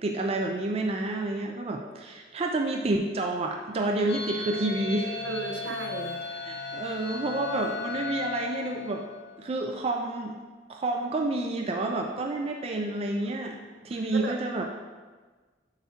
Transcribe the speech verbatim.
ติดอะไรแบบนี้ไหมนะอะไรเงี้ยก็แบบถ้าจะมีติดจออะจอเดียวที่ติดคือทีวีเออใช่เออเพราะว่าแบบมันไม่มีอะไรให้ดูแบบคือคอมคอมก็มีแต่ว่าแบบก็เล่นไม่เป็นอะไรเงี้ยทีวีก็จะแบบ